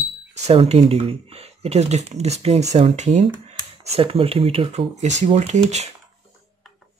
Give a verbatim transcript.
seventeen degree. It is displaying seventeen. Set multimeter to A C voltage.